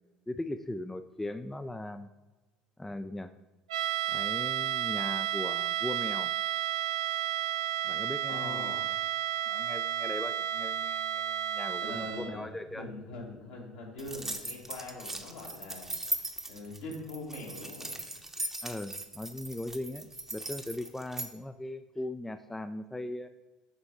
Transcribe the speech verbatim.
Di tích lịch sử nổi tiếng đó là à, gì nhỉ? Cái nhà của vua mèo. Bạn có biết nghe, bạn nghe nghe đấy bao nghe, nghe, nghe nhà của vua, ờ, vua mèo bao giờ chưa? Hình hình hình hình như là mình nghe qua rồi, nó gọi là uh, dinh vua mèo đúng không? Ờ, nó như có dinh ấy. Đợt trước tôi đi qua cũng là cái khu nhà sàn mà xây